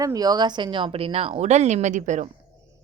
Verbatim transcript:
யோகா செஞ்சோம் அப்படின்னா உடல் நிம்மதி பெறும்.